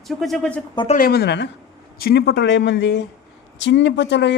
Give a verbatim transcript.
చుక్కు చుక్కు చుక్కు పొట్టలో ఏముంది నాన్న? చిన్ని పొట్టలో ఏముంది? చిన్ని పొట్టలో